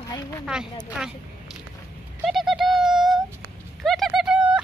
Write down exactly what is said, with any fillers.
Hai, hai. Kudu kudu. Kudu kudu.